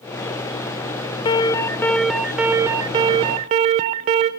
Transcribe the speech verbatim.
(no speech)